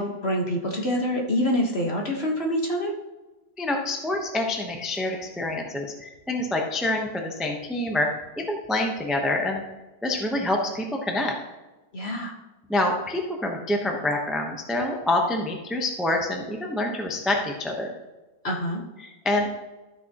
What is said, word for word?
bring people together even if they are different from each other? You know, sports actually make shared experiences, things like cheering for the same team or even playing together, and this really helps people connect. Yeah. Now, people from different backgrounds, they'll often meet through sports and even learn to respect each other. Uh huh. And